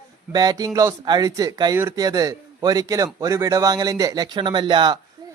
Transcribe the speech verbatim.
Batting gloves അഴിച്ച് കൈയുയർത്തിയത് ഒരിക്കലും ഒരു വിടവാങ്ങലിന്റെ ലക്ഷണമല്ല.